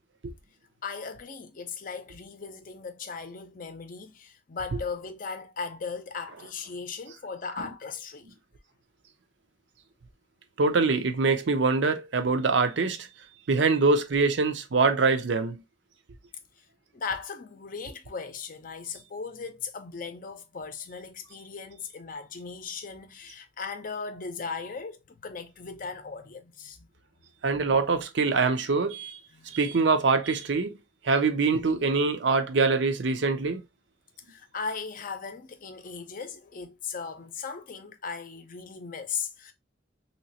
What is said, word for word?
I agree. It's like revisiting a childhood memory, but uh, with an adult appreciation for the artistry. Totally, it makes me wonder about the artist behind those creations, what drives them. That's a great question. I suppose it's a blend of personal experience, imagination, and a desire to connect with an audience. And a lot of skill, I am sure. Speaking of artistry, have you been to any art galleries recently? I haven't in ages. It's um, something I really miss.